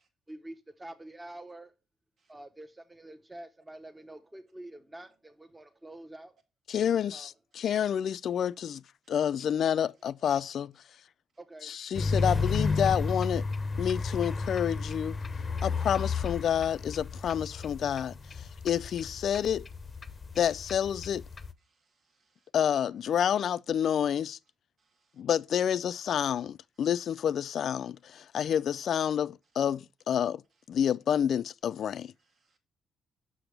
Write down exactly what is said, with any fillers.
We've reached the top of the hour. Uh, if there's something in the chat, somebody let me know quickly. If not, then we're going to close out. Karen's, um, Karen released a word to uh, Zanetta, Apostle. Okay. She said, I believe God wanted me to encourage you. A promise from God is a promise from God. If he said it, that settles it. Uh, drown out the noise, but there is a sound. Listen for the sound. I hear the sound of, of uh, the abundance of rain.